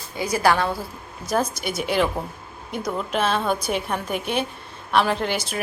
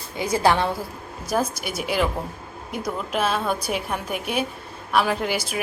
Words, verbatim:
এই যে দানা মতো জাস্ট এই যে এরকম, কিন্তু ওটা হচ্ছে এখান থেকে আমরা একটা রেস্টুরেন্ট